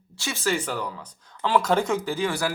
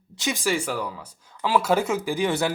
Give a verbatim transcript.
Çift sayısal olmaz. Ama karekök dediği özellikle